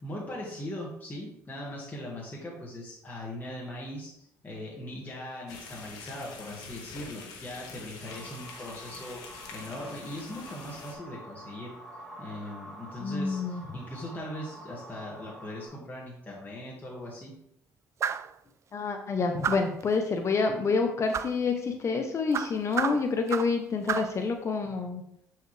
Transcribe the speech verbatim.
Muy parecido, sí, nada más que la maseca pues es harina de maíz, eh, ni ya nixtamalizada, por así decirlo. Ya te brincarías un proceso enorme y es mucho más fácil de conseguir. Eh, entonces, Mm, incluso tal vez hasta la podrías comprar en internet o algo así. ah, ya, bueno, puede ser. Voy a, voy a buscar si existe eso y si no, yo creo que voy a intentar hacerlo como